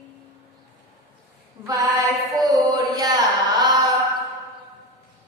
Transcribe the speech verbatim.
Y for yak.